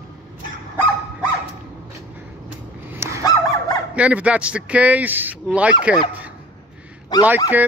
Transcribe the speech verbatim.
And if that's the case, like it. Like it.